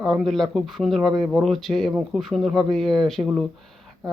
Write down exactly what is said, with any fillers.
আলহামদুলিল্লাহ খুব সুন্দরভাবে বড় হচ্ছে এবং খুব সুন্দরভাবে সেগুলো